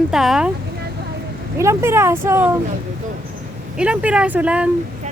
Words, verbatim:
Ta? Ilang piraso? Ilang piraso lang?